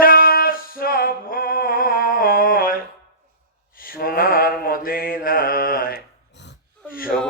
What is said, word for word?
সোনার মদিনায়